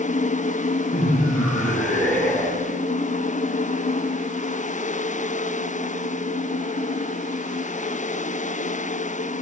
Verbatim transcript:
(no speech)